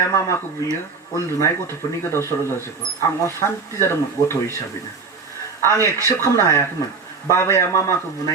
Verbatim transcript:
मामाखौ बुयो उन्दुनाय गथ'फोरनि गोदाव सोराव जाजोबो आं असान्ति जादोंमोन गथ' हिसाबैनो आं एक्सेप्ट खालामनो हायाखैमोन बाबाया मामाखौ बुनाय